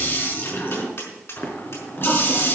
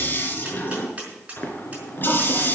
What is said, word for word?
(no speech)